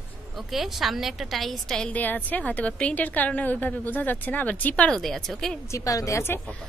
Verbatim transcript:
ওকে, সামনে একটা টাই স্টাইল দেয়া আছে, হয়তো বা প্রিন্টের কারণে ওইভাবে বোঝা যাচ্ছে না, আবার জিপারও দেয়া আছে। ওকে, জিপারও দেয়া আছে।